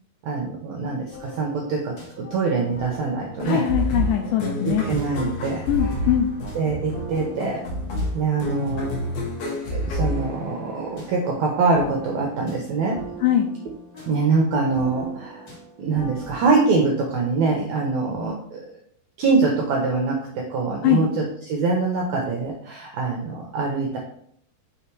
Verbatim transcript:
あの、なんですか、散歩っていうか、トイレに出さないとはいはいね、はいはい、そうですいけね。ないので、うんうん。で、行ってて、で、あの、その、結構関わることがあったんですね。はい。ね、なんかあの、なんですか、ハイキングとかにね、あの、近所とかではなくて、こう、はい。もうちょっと自然の中で、あの、歩いた